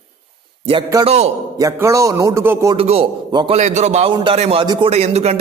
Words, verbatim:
ఎక్కడో ఎక్కడో నూటుకో కోటుకో ఒకళ్ళ ఇద్దరు బాగుంటారేమో, అది కూడా ఎందుకంటే